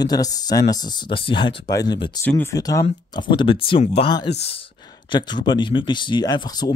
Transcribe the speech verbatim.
Könnte das sein, dass, es, dass sie halt beide eine Beziehung geführt haben? Aufgrund der Beziehung war es Jack the Ripper nicht möglich, sie einfach so